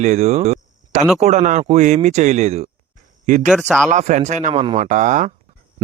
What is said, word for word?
లేదు, తను కూడా నాకు ఏమీ చేయలేదు. ఇద్దరు చాలా ఫ్రెండ్స్ అయినామన్నమాట.